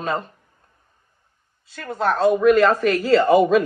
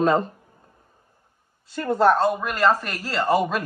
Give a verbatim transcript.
No. She was like, oh, really? I said, yeah, oh, really?